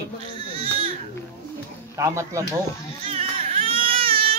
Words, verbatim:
का मतलब हो